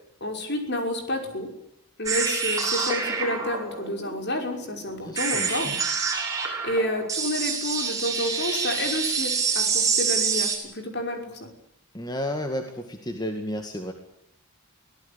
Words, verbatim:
Ensuite, n'arrose pas trop. Laisse euh, sécher un petit peu la terre entre deux arrosages, hein, ça c'est important encore. Et euh, tourner les pots de temps en temps, ça aide aussi à profiter de la lumière. C'est plutôt pas mal pour ça. Ah ouais, ouais, profiter de la lumière, c'est vrai.